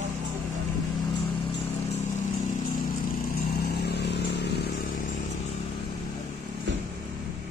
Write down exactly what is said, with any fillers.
(no speech)